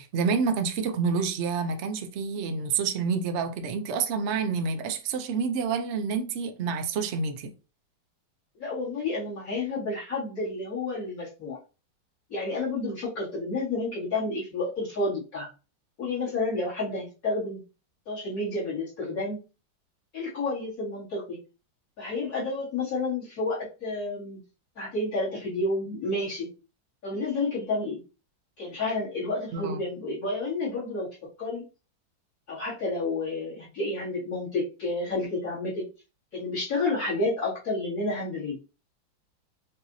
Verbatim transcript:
زمان ما كانش فيه تكنولوجيا، ما كانش فيه إن السوشيال ميديا بقى وكده. انت اصلا مع ان ما يبقاش في سوشيال ميديا، ولا ان انت مع السوشيال ميديا؟ لا والله انا معاها بالحد اللي هو المسموح. يعني انا برضو بفكر، طب الناس زمان كانت بتعمل ايه في الوقت الفاضي بتاعها؟ قولي مثلا لو حد هيستخدم السوشيال ميديا بالاستخدام الكويس المنطقي، فهيبقى دوت مثلا في وقت آم، ساعتين ثلاثة في اليوم ماشي. طب الناس زمان كانت بتعمل ايه؟ كان فعلا الوقت الفاضي اه. بيعملوا ايه؟ ولو ان برضه لو تفكري، او حتى لو آه، هتلاقي عندك مامتك، آه، خالتك، عمتك، كانوا بيشتغلوا حاجات اكتر مننا هاند ميد.